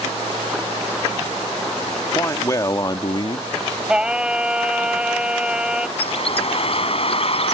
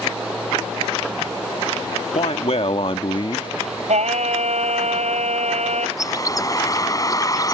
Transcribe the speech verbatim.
Quite well, I believe.